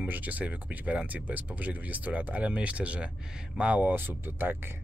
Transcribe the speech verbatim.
Możecie sobie wykupić gwarancję, bo jest powyżej dwudziestu lat, ale myślę, że mało osób to tak